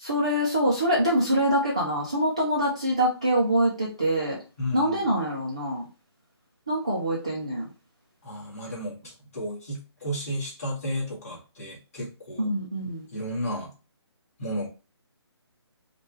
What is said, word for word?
それ、そう、それ、でもそれだけかな。その友達だけ覚えてて、うんなんでなんやろうな。なんか覚えてんねん。ああ、まあでもきっと引っ越ししたてとかって結構うんうん。いろんなもの